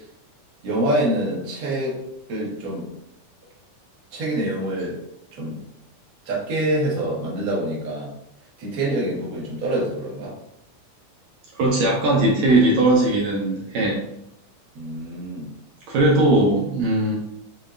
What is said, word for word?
영화에는 책을 좀 책의 내용을 좀 작게 해서 만들다 보니까 디테일적인 부분이 좀 떨어져서 그런가? 그렇지, 약간 디테일이 떨어지기는 해. 음. 그래도 음,